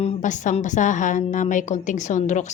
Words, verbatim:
basang-basahan na may konting sunrox